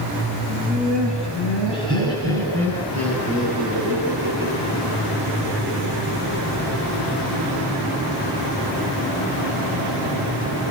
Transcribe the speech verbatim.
(no speech)